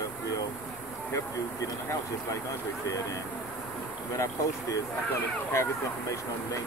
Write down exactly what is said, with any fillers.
will help you get in the house, just like Andre said. And when I post this, I'm going to have this information on the link.